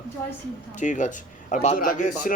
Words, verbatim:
জয় সিদ্ধা। ঠিক আছে। আর বাদ বাকি